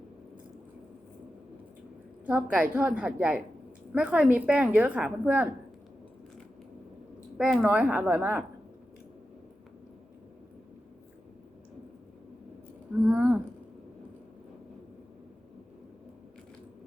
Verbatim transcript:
ชอบไก่ทอดหัดใหญ่ไม่ค่อยมีแป้งเยอะค่ะเพื่อนๆแป้งน้อยค่ะอร่อยมากอืม